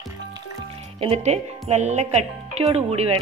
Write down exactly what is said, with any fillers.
എന്നിട്ട് നല്ല കട്ടിയോട് കൂടി വേണം